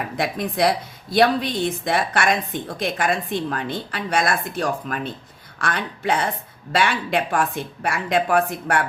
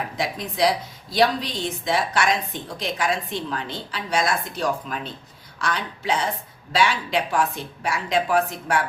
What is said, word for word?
That means uh, M V is the currency, okay, currency money and velocity of money, and plus bank deposit. Bank deposit